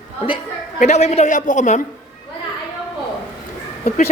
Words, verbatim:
Hindi. Pinauwi mo daw yung apo ko, ma'am? Wala, ayaw ko.